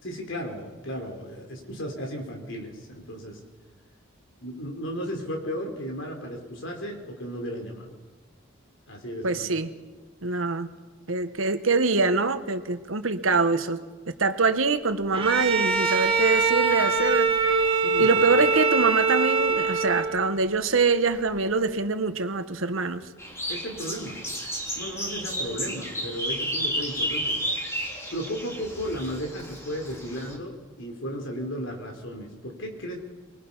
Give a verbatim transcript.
Sí, sí, claro, claro, excusas casi infantiles. Entonces, no, no sé si fue peor que llamaran para excusarse o que no hubieran llamado. Así de Pues verdad. sí, no, eh, qué, qué día, ¿no? Qué, qué complicado eso. Estar tú allí con tu mamá y sin saber qué decirle, hacer. Y lo peor es que tu mamá también, o sea, hasta donde yo sé, ella también los defiende mucho, ¿no? A tus hermanos. Ese es el problema. No, no, no es el problema, pero ese punto fue importante. Pero poco a poco la madeja se fue destilando y fueron saliendo las razones. ¿Por qué crees